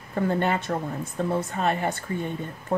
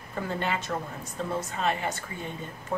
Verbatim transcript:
from the natural ones the Most High has created for